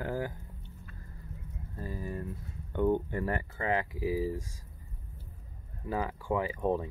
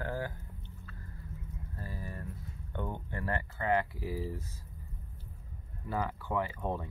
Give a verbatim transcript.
Uh, and oh, and that crack is not quite holding.